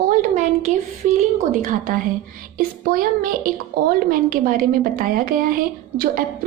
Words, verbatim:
Old man के feeling को दिखाता है। इस पोयम में एक ओल्ड मैन के बारे में बताया गया है जो